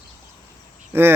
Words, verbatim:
예.